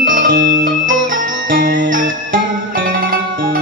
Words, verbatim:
(no speech)